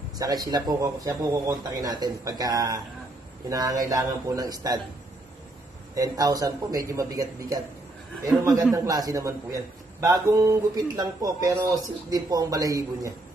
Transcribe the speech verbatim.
Saka sila po, siya po kukontakin natin pagka inangailangan po ng stud. ten thousand po, medyo mabigat-bigat. Pero magandang klase naman po yan. Bagong gupit lang po, pero sus din po ang balahibo niya.